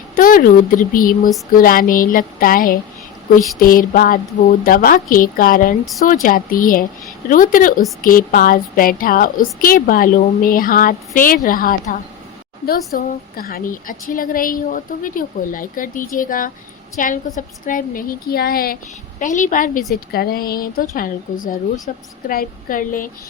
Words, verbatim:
तो रुद्र भी मुस्कुराने लगता है। कुछ देर बाद वो दवा के कारण सो जाती है। रुद्र उसके पास बैठा उसके बालों में हाथ फेर रहा था। दोस्तों, कहानी अच्छी लग रही हो तो वीडियो को लाइक कर दीजिएगा। चैनल को सब्सक्राइब नहीं किया है, पहली बार विजिट कर रहे हैं तो चैनल को ज़रूर सब्सक्राइब कर लें